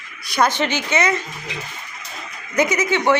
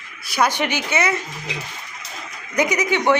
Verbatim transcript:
শাশুড়িকে দেখি দেখি বই